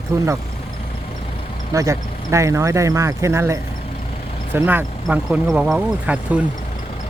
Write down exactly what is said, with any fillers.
ทุนดอกนอกจากได้น้อยได้มากแค่นั้นแหละส่วนมากบางคนก็บอกว่าโอ้ขาดทุน